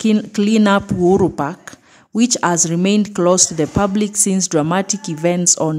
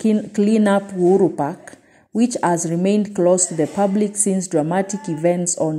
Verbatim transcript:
clean-up Uhuru Park, which has remained closed to the public since dramatic events on